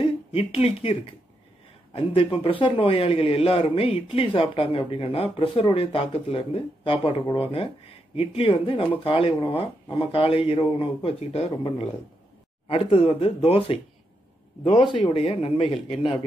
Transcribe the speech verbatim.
இட்லிக்கு இருக்குது. அந்த இப்போ ப்ரெஷர் நோயாளிகள் எல்லாருமே இட்லி சாப்பிட்டாங்க அப்படின்னா ப்ரெஷருடைய தாக்கத்துலேருந்து காப்பாற்றப்படுவாங்க. இட்லி வந்து நம்ம காலை உணவாக நம்ம காலை இரவு உணவுக்கு வச்சுக்கிட்டா ரொம்ப நல்லது. அடுத்தது வந்து தோசை. தோசையுடைய நன்மைகள் என்ன அப்படி